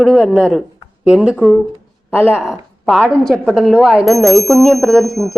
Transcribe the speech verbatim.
అన్నారు. ఎందుకు అలా పాఠం చెప్పడంలో ఆయన నైపుణ్యం ప్రదర్శించారు.